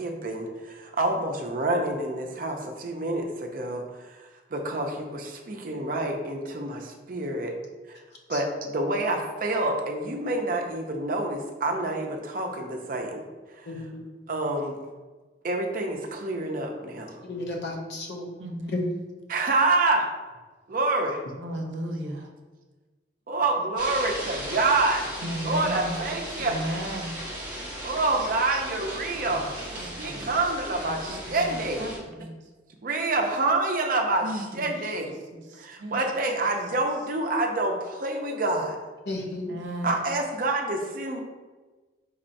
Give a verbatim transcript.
skipping, almost running in this house a few minutes ago because you were speaking right into my spirit. But the way I felt, and you may not even notice, I'm not even talking the same. Mm-hmm. Um, everything is clearing up now. Mm-hmm. Ha! Glory. Hallelujah. Oh, glory to God. Mm-hmm. Lord, I thank you. Mm-hmm. Oh, God, you're real. You come to the Mashende. Real, huh? You're the Mashende. One thing I don't do, I don't play with God. Mm-hmm. I ask God to send